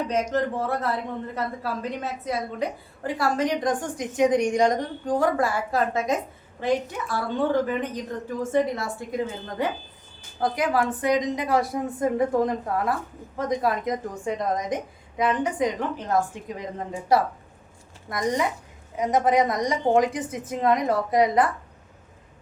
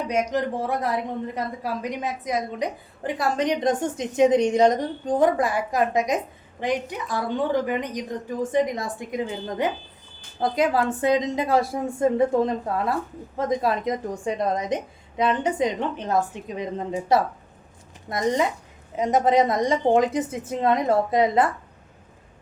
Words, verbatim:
ബാക്കിൽ ഒരു ബോറോ കാര്യങ്ങളൊന്നും, കാരണം കമ്പനി മാക്സി ആയതുകൊണ്ട് ഒരു കമ്പനി ഡ്രസ്സ് സ്റ്റിച്ച് ചെയ്ത രീതിയിലാണ്. ഒരു പ്യുവർ ബ്ലാക്ക് ആണ് കേട്ടോ ഗൈസ്. റേറ്റ് അറുന്നൂറ് രൂപയാണ് ഈ ഡ്രസ് ടു സൈഡ് ഇലാസ്റ്റിക്കിന് വരുന്നത്. ഓക്കെ, വൺ സൈഡിൻ്റെ കളക്ഷൻസ് ഉണ്ട് തോന്നും കാണാം. ഇപ്പോൾ അത് കാണിക്കുന്ന ടു സൈഡ്, അതായത് രണ്ട് സൈഡിലും ഇലാസ്റ്റിക് വരുന്നുണ്ട് കേട്ടോ. നല്ല എന്താ പറയുക, നല്ല ക്വാളിറ്റി സ്റ്റിച്ചിങ് ആണ്, ലോക്കൽ അല്ല.